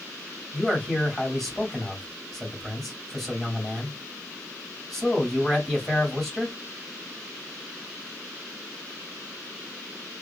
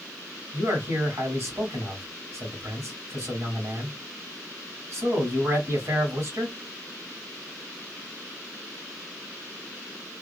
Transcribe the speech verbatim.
"You are here highly spoken of," said the prince, "for so young a man. So, you were at the affair of Worcester?"